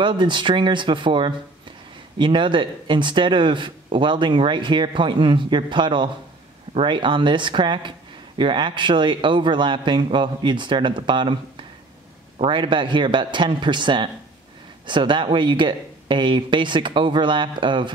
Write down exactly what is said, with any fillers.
Welded stringers before, you know that instead of welding right here, pointing your puddle right on this crack, you're actually overlapping, well, you'd start at the bottom, right about here, about ten percent. So that way you get a basic overlap of